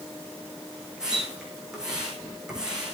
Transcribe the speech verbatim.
(no speech)